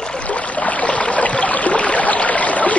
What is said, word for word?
(no speech)